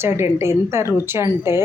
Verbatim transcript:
పచ్చడి అంటే ఎంత రుచి అంటే